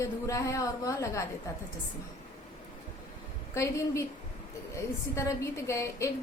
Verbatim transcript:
अधूरा है और वह लगा देता था चश्मा। कई दिन बीत इसी तरह बीत गए। एक